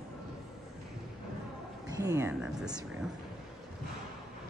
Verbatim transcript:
pan of this room.